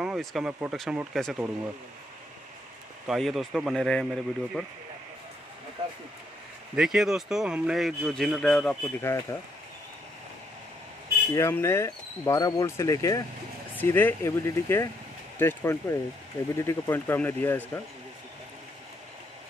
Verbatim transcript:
इसका मैं protection board कैसे तोड़ूंगा। तो आइए दोस्तों बने रहे मेरे वीडियो पर। देखिए दोस्तों, हमने जो जिनर डायोड आपको दिखाया था, ये हमने बारह वोल्ट से लेके सीधे एबीडीटी के टेस्ट पॉइंट पे, एबीडीटी के पॉइंट पे हमने दिया है इसका।